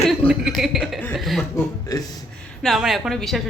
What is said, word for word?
না আমার এখনো বিশ্বাস